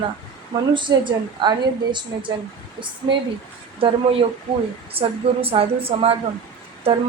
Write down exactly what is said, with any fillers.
मनुष्य जन आर्य देश में जन, उसमें भी धर्मयोग कुल, सद्गुरु साधु समागम, धर्म